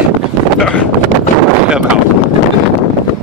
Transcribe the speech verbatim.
I'm out.